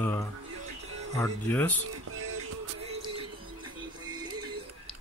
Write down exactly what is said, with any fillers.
uh, adjust